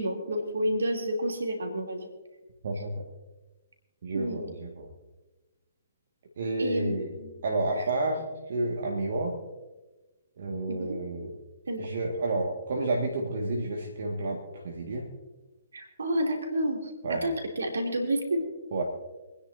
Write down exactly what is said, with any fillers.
Bon, donc il faut une dose considérable, on va dire. Je vois, je vois. Et Et alors, à part ce amiron, mhm, euh, t'aimes quoi? je, alors, comme j'habite au Brésil, je vais citer un plat brésilien. Oh, d'accord. Attends, Ouais, t'as- t'as- t'habites au Brésil? ouais.